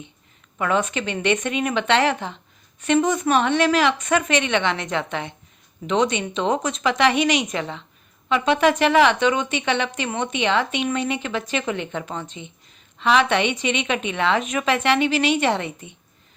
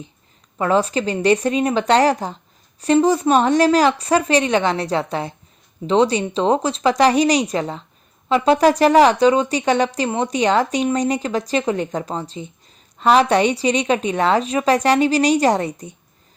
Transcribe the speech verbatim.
पड़ोस के बिंदेसरी ने बताया था, सिंबू उस मोहल्ले में अक्सर फेरी लगाने जाता है। दो दिन तो कुछ पता ही नहीं चला, और पता चला तो रोती कलपती मोतिया तीन महीने के बच्चे को लेकर पहुंची। हाथ आई चिरी कटी लाश जो पहचानी भी नहीं जा रही थी।